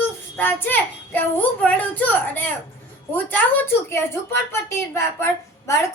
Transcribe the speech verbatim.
છે કે હું ભણું છું અને હું ચાહું છું કે ઝુંપડપટ્ટી પર બાળકો